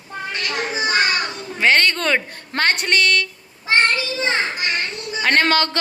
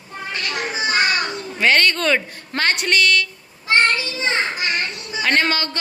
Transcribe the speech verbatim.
Very good. માછલી અને મગર.